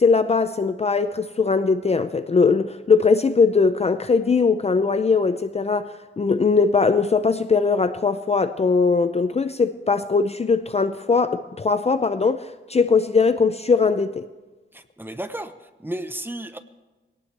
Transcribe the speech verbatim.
c'est la base, c'est ne pas être surendetté en fait. Le, le, le principe de qu'un crédit ou qu'un loyer, ou et cetera, n'est pas, ne soit pas supérieur à trois fois ton, ton truc, c'est parce qu'au-dessus de trente fois, trois fois, pardon, tu es considéré comme surendetté. Non mais d'accord, mais si